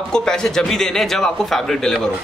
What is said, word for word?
आपको पैसे जब ही देने जब आपको फैब्रिक डिलीवर हो।